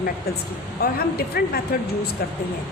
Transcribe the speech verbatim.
Metals की, और हम डिफरेंट मेथड यूज़ करते हैं।